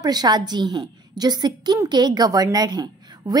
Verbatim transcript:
प्रसाद जी हैं जो सिक्किम के गवर्नर हैं। वे